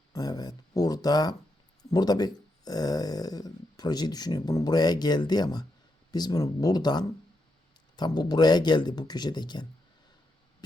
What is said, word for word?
Evet. Burada burada bir e, projeyi düşünüyorum. Bunu buraya geldi ama biz bunu buradan tam bu buraya geldi bu köşedeyken.